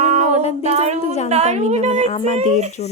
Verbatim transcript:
Order দিয়ে তো জানতামই না, মানে আমাদের জন্য।